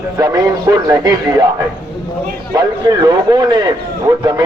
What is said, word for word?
जमीन को नहीं लिया है, बल्कि लोगों ने वो जमीन